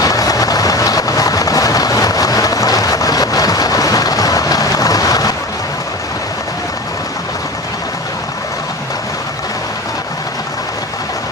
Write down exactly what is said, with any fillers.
(no speech)